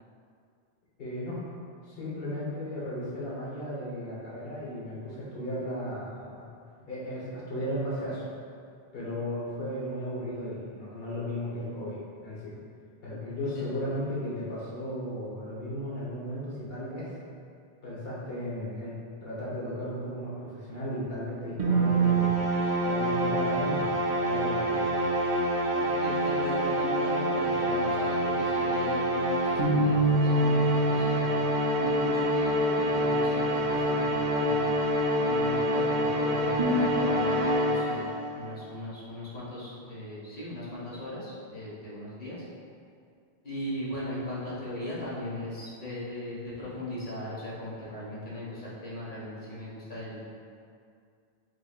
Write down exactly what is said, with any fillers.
Eh, no, simplemente realicé la malla de la carrera y me puse a estudiarla, eh, es- a estudiar en base a eso, pero fue muy aburrido y no, no es lo mismo que el hobby en sí. Eh, yo seguramente que te pasó lo mismo en algún momento, si tal vez pensaste en, en tratar de tocar un poco más profesional y tal vez te diste cuenta que no, no era para ti, era por hobby. Y tal vez lo tomo también por ese lado, o sea, siento que sí hay muchas similitudes eh, y muchas similitudes entre la música clásica con, con el arte contemporáneo. Sí, unos, unos, unos cuantos, eh, sí, unas cuantas horas eh, de unos días. Y bueno, en cuanto a teoría, también es de, de, de profundizar, o sea, como que realmente me gusta el tema, realmente sí me gusta el